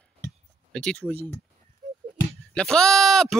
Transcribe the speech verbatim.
Un petit oiseau. La frappe!